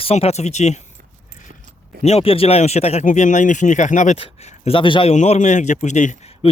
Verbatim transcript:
Są pracowici, nie opierdzielają się, tak jak mówiłem na innych filmikach, nawet zawyżają normy, gdzie później ludzie